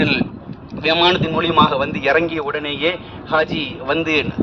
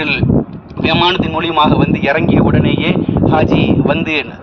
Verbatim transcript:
விமானத்தின் மூலியமாக வந்து இறங்கிய உடனேயே ஹாஜி வந்து